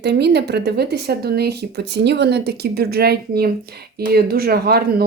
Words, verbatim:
Вітаміни, придивитися до них, і по ціні вони такі бюджетні, і дуже гарно